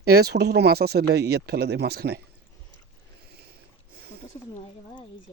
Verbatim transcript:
এ ছোট ছোট মাছ আছে ইয়াত ফেলে দে মাছখানে